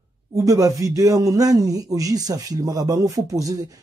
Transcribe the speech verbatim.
Ou be ba vidéo nani ojisa filma bango faut poser